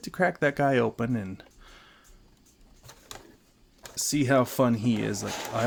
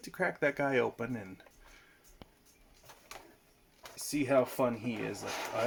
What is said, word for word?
to crack that guy open and see how fun he is. Like, I